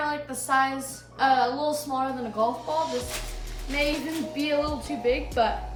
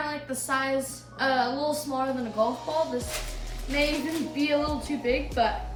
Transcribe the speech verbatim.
like the size, uh, a little smaller than a golf ball. This may even be a little too big, but